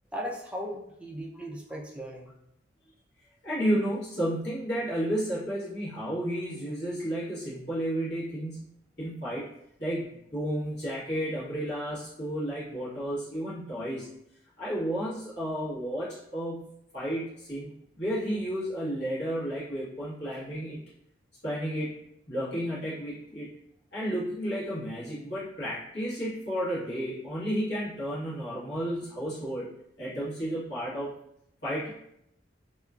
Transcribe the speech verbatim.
That is how he deeply respects learning. And you know, something that always surprised me how he uses like a simple everyday things in fight, like broom, jacket, umbrellas, tool like bottles, even toys. I once uh, watched a fight scene where he used a ladder like weapon, climbing it, spanning it, blocking attack with it, and looking like a magic. But practice it for a day. Only he can turn a normal household items is a part of fight.